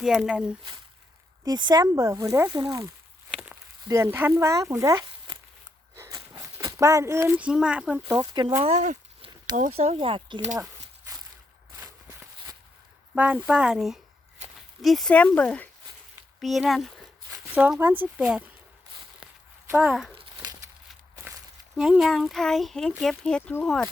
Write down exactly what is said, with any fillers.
เดือนอัน December พุ่นเด้อพี่น้องเดือนธันวาพุ่นเด้อบ้านอื่นหิมะเพิ่นตกจนว่าเออเซาอยากกินแล้วบ้านป้านี่ December ปีนั้นสองพันสิบแปดป้ายังยางไทยยังเก็บเห็ดอยู่หอด